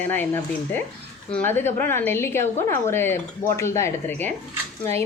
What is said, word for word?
ஏன்னா என்ன அப்படின்ட்டு. அதுக்கப்புறம் நான் நெல்லிக்காவுக்கும் நான் ஒரு பாட்டில் தான் எடுத்திருக்கேன்.